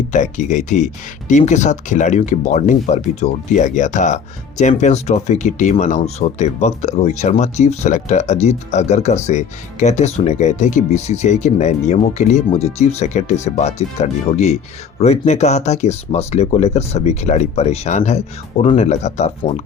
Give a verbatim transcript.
तय की गई थी। टीम के साथ खिलाड़ियों की बॉन्डिंग पर भी जोर दिया गया था। चैंपियंस ट्रॉफी की टीम अनाउंस होते वक्त रोहित शर्मा चीफ सेलेक्टर अजीत अगरकर से कहते सुने गए थे कि बीसीसीआई के नए नियमों के लिए मुझे चीफ सेक्रेटरी से बातचीत करनी होगी। रोहित ने कहा था कि इस मसले को लेकर सभी खिलाड़ी परेशान हैं और उन्हें लगातार फोन